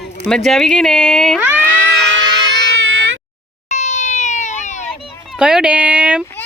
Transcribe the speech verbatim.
મજા આવી ગઈ ને? કયો ડેમ?